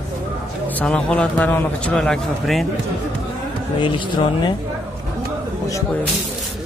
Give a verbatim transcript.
Salon holatlari aniq chiroyli Akfa brend. Bu elektronni ochib qo'yamiz.